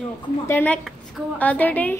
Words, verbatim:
Yo, come on. The next other day.